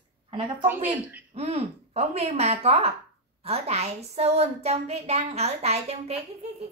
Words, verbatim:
Hay là phóng viên. Ừ, phóng viên mà có ở tại Seoul, trong cái đang ở tại trong cái cái cái, cái